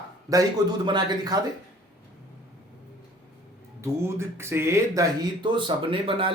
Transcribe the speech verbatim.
दही को दूध बना के दिखा दे। दूध से दही तो सबने बना